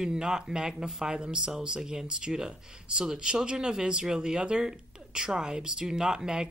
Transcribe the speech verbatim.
do not magnify themselves against Judah. So the children of Israel, the other tribes, do not magnify